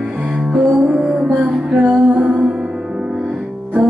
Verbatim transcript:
umam